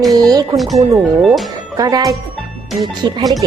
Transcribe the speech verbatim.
นี้คุณครูหนูก็ได้มีคลิปให้เด็ก